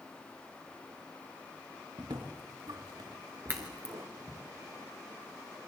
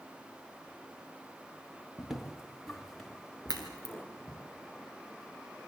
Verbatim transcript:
(no speech)